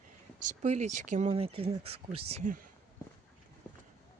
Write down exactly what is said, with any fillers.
Шпилечки можна йти на екскурсію.